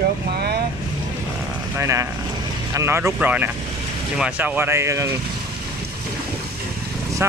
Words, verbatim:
À, đây nè, anh nói rút rồi nè, nhưng mà sao qua đây sao